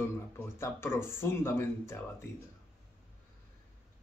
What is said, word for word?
porque está profundamente abatida.